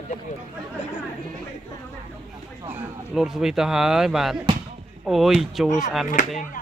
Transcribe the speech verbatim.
lột với tao hai bạn ôi chú ăn mình lên